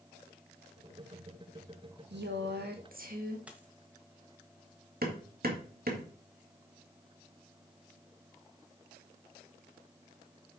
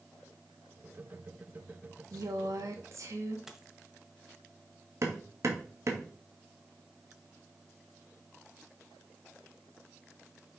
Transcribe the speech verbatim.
your two,